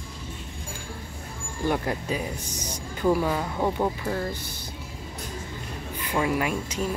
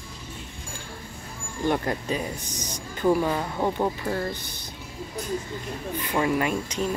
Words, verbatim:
Look at this Puma Hobo purse for nineteen